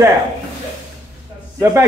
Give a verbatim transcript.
Down. Step back.